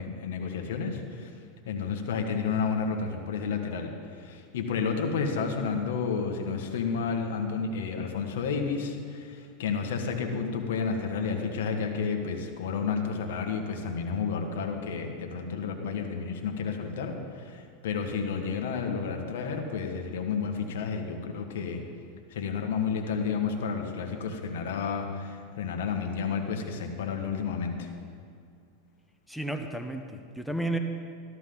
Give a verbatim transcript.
en negociaciones. Entonces pues ahí tendría una buena rotación por ese lateral. Y por el otro pues estaba sonando, si no estoy mal, Anthony, eh, Alphonso Davies, que no sé hasta qué punto pueden hacer realidad el fichaje, ya que pues cobra un alto salario y pues también es un jugador caro que de pronto el Bayern de Múnich no quiera soltar. Pero si lo llegan a lograr traer, pues sería un muy buen fichaje. Yo creo que sería un arma muy letal, digamos, para los clásicos, frenar a, frenar a Lamine Yamal, pues que está imparable últimamente. Sí, no, totalmente. Yo también